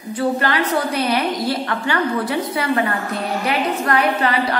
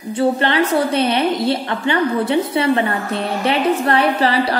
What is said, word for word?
जो प्लांट्स होते हैं ये अपना भोजन स्वयं बनाते हैं। That is why plant